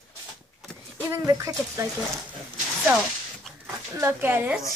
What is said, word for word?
Even the crickets like it. So, look at it.